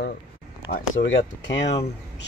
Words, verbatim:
Alright, so we got the cam